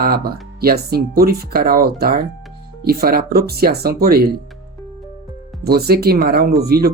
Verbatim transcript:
aba, e assim purificará o altar e fará propiciação por ele. Você queimará o novilho